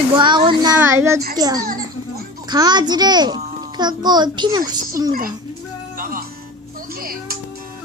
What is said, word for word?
뭐 하고 있나 알려줄게요. 강아지를 갖고 피는 구십 분입니다.